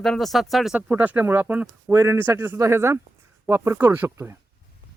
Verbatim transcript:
साधारणतः सात साडेसात फूट असल्यामुळे आपण वैरणीसाठी सुद्धा ह्याचा वापर करू शकतो.